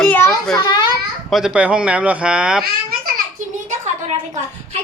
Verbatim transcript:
เดี๋ยวครับพ่อจะไปห้องน้ำแล้วครับงั้นสำหรับคลิปนี้ต้องขอตัวลาไปก่อน